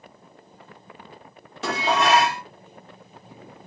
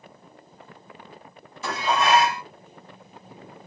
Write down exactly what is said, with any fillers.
(no speech)